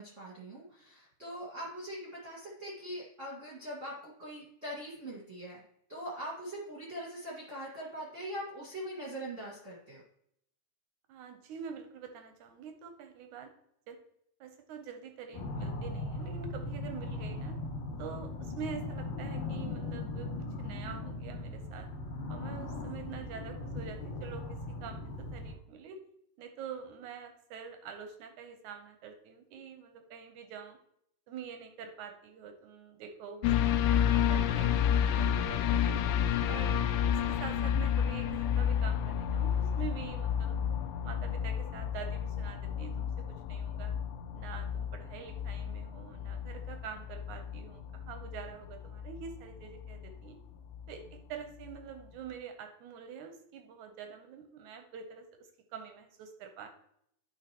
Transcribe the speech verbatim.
समझ पा रही हूँ। तो आप मुझे ये बता सकते हैं कि अगर जब आपको कोई तारीफ़ मिलती है, तो आप उसे पूरी तरह से स्वीकार कर पाते हैं या आप उसे भी नज़रअंदाज़ करते हो? हाँ जी, मैं बिल्कुल बताना चाहूँगी। तो पहली बात, ज वैसे तो जल्दी तारीफ़ मिलती नहीं है, लेकिन कभी अगर मिल गई ना, तो उसमें ऐसा लगता है कि मतलब कुछ नया हो गया मेरे साथ, और मैं उस समय इतना ज़्यादा खुश हो जाती हूँ, चलो किसी काम में तो तारीफ़ मिली। नहीं तो मैं अक्सर आलोचना का ही सामना करती हूँ कि मतलब कहीं भी जाऊँ, तुम ये नहीं कर पाती हो, तुम देखो उसने कितना अच्छा कर लिया, तुम क्यों नहीं कर पाई? और इसके साथ-साथ मैं कभी घर का भी काम करने जाऊँ, तो उसमें भी मतलब माता-पिता के साथ दादी भी सुना देती हैं, तुमसे कुछ नहीं होगा, ना तुम पढ़ाई-लिखाई में हो, ना घर का काम कर पाती हो, कहाँ गुज़ारा होगा तुम्हारा, ये सारी चीज़ें कह देती हैं। तो एक तरह से मतलब जो मेरे आत्ममूल्य है, उसकी बहुत ज़्यादा मतलब मैं पूरी तरह से उसकी कमी महसूस कर पा रही हूँ।